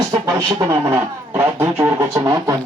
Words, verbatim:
పరిశుద్ధ నామమున ప్రార్థించి ఊరుకొచ్చున్నాం.